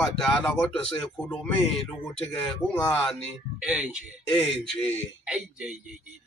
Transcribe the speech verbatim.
Badala kodwa sekhulumile ukuthi ke kungani enje enje.